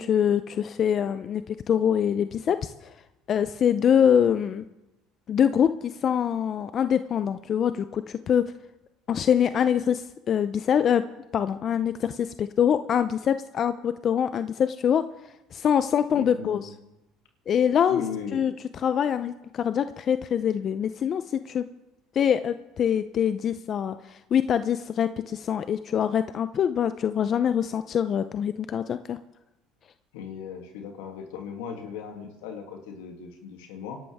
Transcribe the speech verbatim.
tu, tu fais euh, les pectoraux et les biceps, euh, c'est deux, deux groupes qui sont indépendants, tu vois. Du coup, tu peux enchaîner un exercice euh, biceps, euh, pardon, un exercice pectoraux, un biceps, un pectoral, un biceps, tu vois, sans, sans temps de pause. Et là, Oui, oui, tu, tu travailles à un rythme cardiaque très très élevé. Mais sinon, si tu fais euh, tes, tes dix à huit à dix répétitions et tu arrêtes un peu, ben, tu ne vas jamais ressentir euh, ton rythme cardiaque, hein. oui, euh, je suis d'accord avec toi. Mais moi, je vais à une salle à côté de, de- de chez moi.